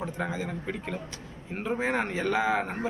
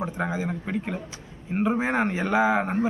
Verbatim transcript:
படுத்துகிறாங்க. அது எனக்கு பிடிக்கல. இன்றுமே நான் எல்லா நண்பர்கள்